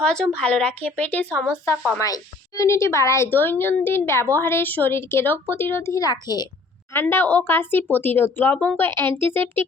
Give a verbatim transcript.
হজম ভালো রাখে, পেটের সমস্যা কমায়, ইমিউনিটি বাড়ায়, দৈনন্দিন ব্যবহারের শরীরকে রোগ প্রতিরোধী রাখে, ঠান্ডা ও কাশি প্রতিরোধ, লবঙ্গ অ্যান্টিসেপটিক